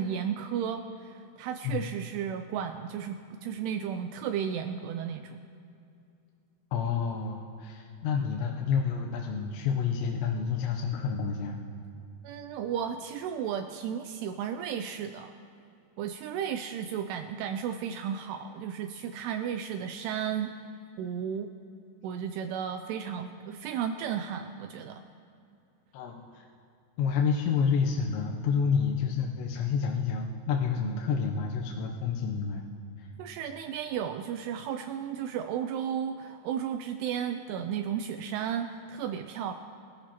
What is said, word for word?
严苛，它确实是管，就是就是那种特别严格的那种。哦，那你呢？你有没有那种去过一些让你印象深刻的国家？嗯，我其实我挺喜欢瑞士的，我去瑞士就感感受非常好，就是去看瑞士的山湖，我就觉得非常非常震撼，我觉得。哦，我还没去过瑞士呢，不如你就是详细讲一讲那边有什么特点吗？就除了风景以外。就是那边有，就是号称就是欧洲欧洲之巅的那种雪山，特别漂亮。